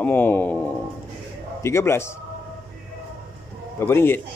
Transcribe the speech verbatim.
Kamu tiga belas berapa ringgit?